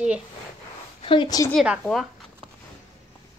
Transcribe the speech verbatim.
예, 거기 지지라고.